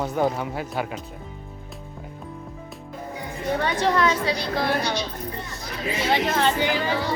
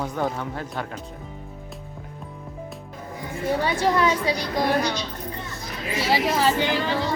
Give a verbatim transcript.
मज़ेदार और हम हैं झारखंड से। सेवा जोहार सभी को। सेवा जोहार सभी को।